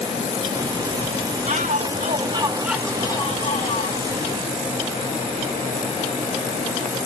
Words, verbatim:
(no speech)